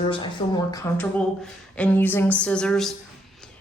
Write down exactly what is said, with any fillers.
I feel more comfortable in using scissors.